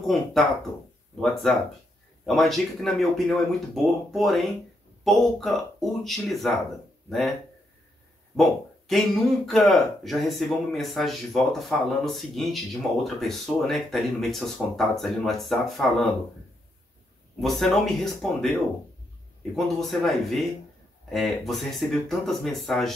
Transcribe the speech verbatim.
contato no WhatsApp. É uma dica que, na minha opinião, é muito boa, porém pouca utilizada, né? Bom, quem nunca já recebeu uma mensagem de volta falando o seguinte de uma outra pessoa, né, que está ali no meio de seus contatos ali no WhatsApp, falando: você não me respondeu. E quando você vai ver, é, você recebeu tantas mensagens